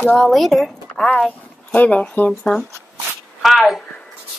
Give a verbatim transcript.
See you all later. Bye. Hey there, handsome. Hi.